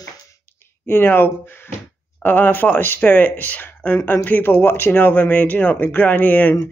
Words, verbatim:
you know, I thought of spirits and, and people watching over me, you know, my granny and